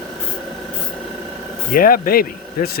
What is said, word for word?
Yeah, baby. This